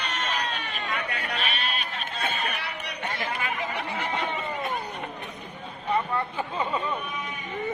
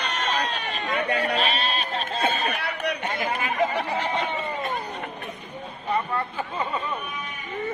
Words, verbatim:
Apa